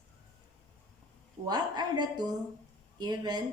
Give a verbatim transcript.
What are the two events